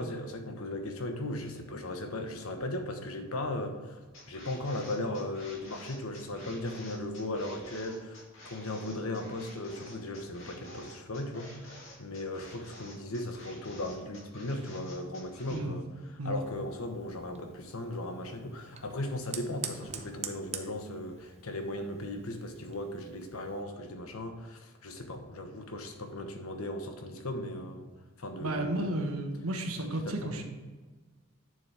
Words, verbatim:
C'est pour ça qu'on me pose la question et tout. Je sais pas, je sais pas, je saurais pas dire parce que j'ai pas, euh, j'ai pas encore la valeur euh, du marché. Tu vois, je saurais pas me dire combien je vaux à l'heure actuelle, combien vaudrait un poste. euh, surtout déjà, je sais même pas quel poste je ferais, tu vois. Mais euh, je crois que ce qu'on me disait, ça serait autour d'un huit mille neuf, tu vois, euh, grand maximum. euh. Alors qu'en soi, bon, j'aurais un bac plus cinq, j'aurais un machin et tout. Après, je pense que ça dépend. Tu vois, je pouvais tomber dans une agence euh, qui a les moyens de me payer plus parce qu'ils voient que j'ai de l'expérience, que j'ai des machins. Je sais pas, j'avoue, toi, je sais pas combien tu demandais en sortant d'ISCOM, mais euh, enfin de. Bah, moi, euh, moi, je suis sur Gantier quand je suis.